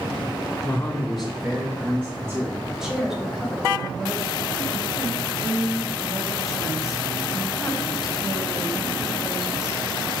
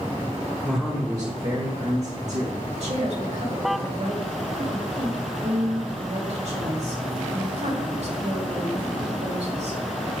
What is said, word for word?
Mahan was very unsincere. Cheers will cover the word in more chance and confidence in the